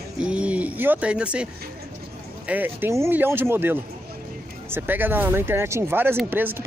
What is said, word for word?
E, e outra, ainda você é, tem um milhão de modelo. Você pega na, na internet em várias empresas que